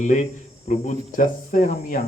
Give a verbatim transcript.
ले प्रभु जस से हम यहाँ